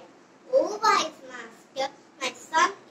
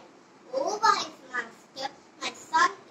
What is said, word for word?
Over his master, my son